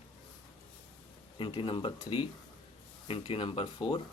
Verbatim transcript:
entry number three, entry number four